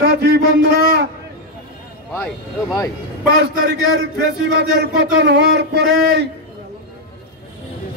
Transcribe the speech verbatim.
সাথী বন্ধুরা, পাঁচ তারিখের ফেসিবাদের পতন হওয়ার পরেই